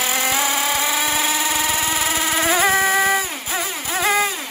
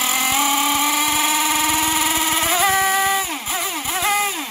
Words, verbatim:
(no speech)